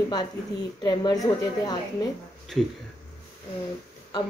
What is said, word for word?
पाती थी, ट्रेमर्स होते थे हाथ में। ठीक है। अब